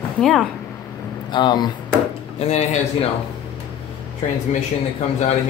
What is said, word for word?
Yeah. Um, and then it has, you know, transmission that comes out of here.